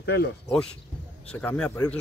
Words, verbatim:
Τέλος. Όχι. Σε καμία περίπτωση.